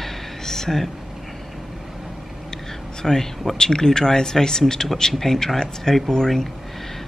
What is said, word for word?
So, sorry, watching glue dry is very similar to watching paint dry. It's very boring.